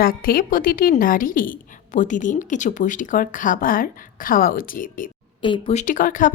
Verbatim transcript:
রাখতে প্রতিটি নারীরই প্রতিদিন কিছু পুষ্টিকর খাবার খাওয়া উচিত। এই পুষ্টিকর খাবার